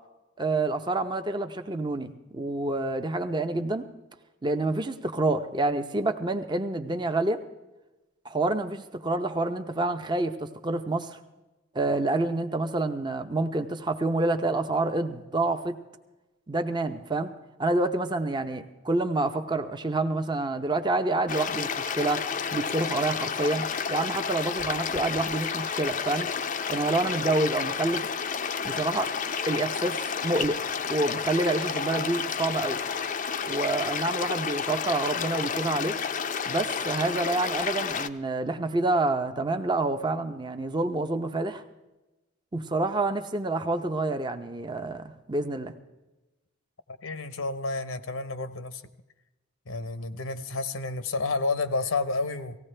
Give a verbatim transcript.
آه، الاسعار عماله تغلى بشكل جنوني، ودي حاجه مضايقاني جدا، لان مفيش استقرار. يعني سيبك من ان الدنيا غاليه، حوار ان مفيش استقرار ده حوار ان انت فعلا خايف تستقر في مصر، آه، لاجل ان انت مثلا ممكن تصحى في يوم وليله تلاقي الاسعار اتضاعفت. ده جنان، فاهم؟ انا دلوقتي مثلا يعني كل ما افكر اشيل هم، مثلا انا دلوقتي عادي قاعد لوحدي مش مشكله، بيتصرف عليا حرفيا يا عم، حتى لو بصرف على نفسي قاعد لوحدي مش مشكله، فاهم؟ انما لو انا متجوز او مخلف بصراحه الاحساس مقلق، وبيخلي العيشه في البلد دي صعبه قوي. واي نعم الواحد بيتوكل على ربنا وبيكون عليه، بس هذا لا يعني ابدا ان اللي احنا فيه ده تمام، لا هو فعلا يعني ظلم وظلم فادح. وبصراحه نفسي ان الاحوال تتغير يعني آه، باذن الله. اكيد ان شاء الله، يعني اتمنى برضه نفسك، يعني ان الدنيا تتحسن، لان بصراحة الوضع بقى صعب قوي.